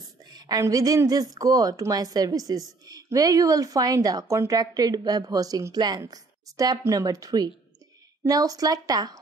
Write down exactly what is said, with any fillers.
and within this go to My Services, where you will find the contracted web hosting plans. Step number three. Now select a